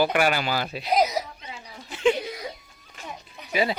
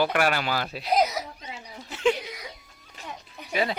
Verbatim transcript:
છોકરાના માં છે છે ને